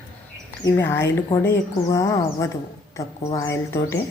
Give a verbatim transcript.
ఇవి ఆయిల్ కూడా ఎక్కువ అవ్వదు, తక్కువ ఆయిల్ తోటే